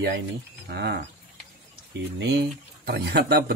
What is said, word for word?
Ya ini, nah ini ternyata